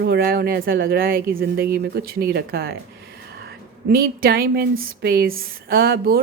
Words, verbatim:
हो रहा है, उन्हें ऐसा लग रहा है कि ज़िंदगी में कुछ नहीं रखा है। Need time and space. Board